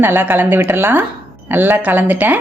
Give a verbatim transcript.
நல்லா கலந்து விட்டுறலாம். நல்லா கலந்துட்டேன்.